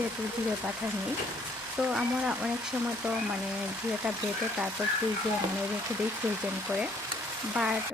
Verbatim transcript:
যেহেতু জিরে পাতা নেই, তো আমরা অনেক সময় তো মানে জিরেটা বেটে তারপর ফ্রিজে মানে রেখে দিই ফ্রিজেন করে। বাট